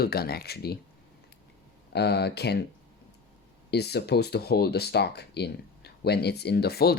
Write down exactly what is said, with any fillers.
gun actually uh, can is supposed to hold the stock in when it's in the folder.